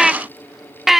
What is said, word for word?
(no speech)